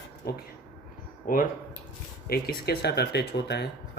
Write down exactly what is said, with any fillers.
Okay. और एक इसके साथ अटैच होता है